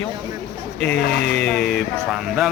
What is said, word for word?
Eh, pues andar